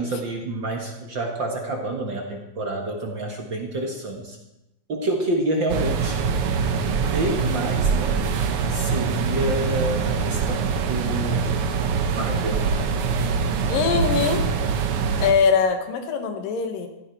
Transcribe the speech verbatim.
ali, mas já quase acabando, né, a temporada, eu também acho bem interessante. O que eu queria realmente ver mais, né, seria a questão do Margot. Uhum. Era... Como é que era o nome dele?